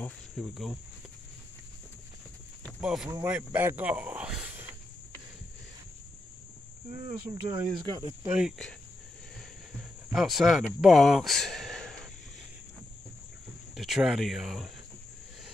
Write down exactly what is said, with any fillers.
Here we go. Buffering right back off. Yeah, sometimes you just got to think outside the box to try to uh,